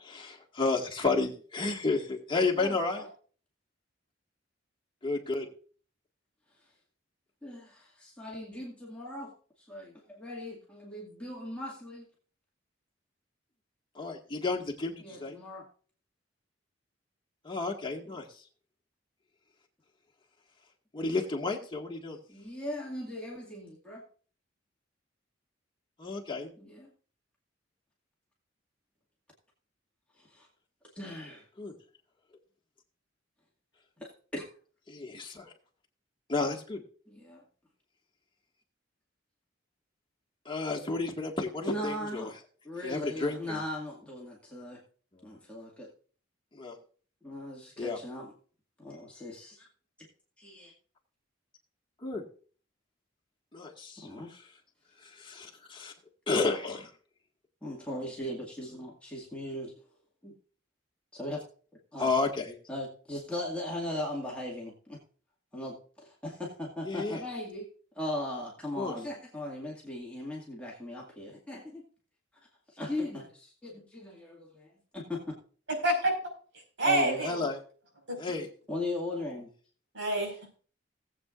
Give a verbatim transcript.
Oh, that's funny. Hey, you been all right? Good, good. Starting gym tomorrow, so get ready. I'm gonna be built and muscly. Oh, you're going to the gym, did yeah, you say? Tomorrow. Oh, okay, nice. What are you lifting, weights, or what are you doing? Yeah, I'm gonna do everything, bro. Oh, okay. Yeah. Good. Yes. No, that's good. Yeah. Uh, so what have you been up to? Watching no, things or really, you having a drink? No, nah, I'm not doing that today. I don't feel like it. No. No, just catching yeah. up. Oh, what's this? Good. Nice. Oh. I'm probably here, but she's not. She's muted. So we have. Oh, oh okay. So just let, let her know that I'm behaving. I'm not. Yeah, yeah. Maybe. Oh, come on. Come on, you're meant to be. You're meant to be backing me up here. You know you're a good man. Hey. Hello. Hey. What are you ordering? Hey.